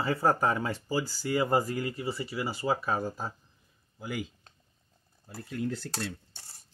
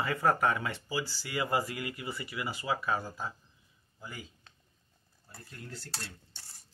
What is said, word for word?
refratária, mas pode ser a vasilha que você tiver na sua casa, tá? Olha aí. Olha que lindo esse creme.